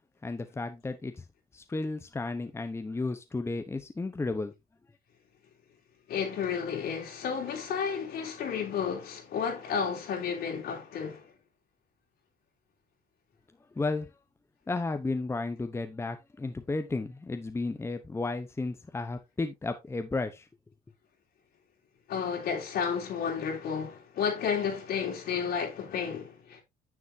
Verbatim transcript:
and the fact that it's still standing and in use today is incredible. It really is. So, beside history books, what else have you been up to? Well, I have been trying to get back into painting. It's been a while since I have picked up a brush. Oh, that sounds wonderful. What kind of things do you like to paint?